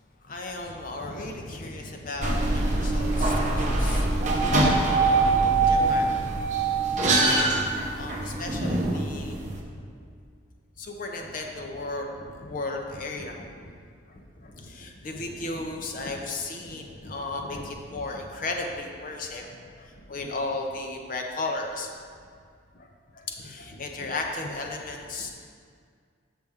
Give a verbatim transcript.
I am uh, really curious about some students, um, especially the Super Nintendo World World area. The videos I've seen uh, make it more incredibly immersive with all the bright colors, interactive elements,